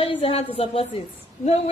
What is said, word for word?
You say how to support it. No way.